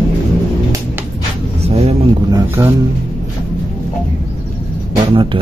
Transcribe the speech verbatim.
saya menggunakan warna